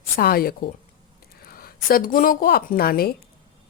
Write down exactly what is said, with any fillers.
सहायक हो। सद्गुणों को अपनाने